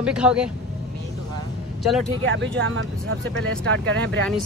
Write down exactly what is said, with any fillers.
भी खाओगे? चलो ठीक है, अभी जो है हम सबसे पहले स्टार्ट कर रहे हैं बिरयानी